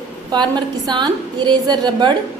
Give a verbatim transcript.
farmer kisan, eraser rubber,